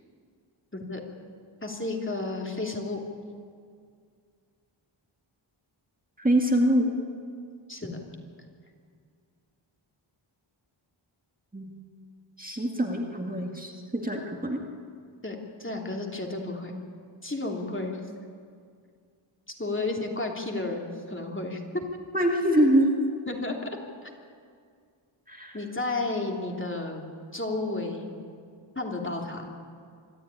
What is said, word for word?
不是，它是一个非生物。非生物。是的。洗澡也不会，睡觉也不会。对，这两个是绝对不会，基本不会。除了一些怪癖的人可能会。怪癖的人。你在你的周围看得到它。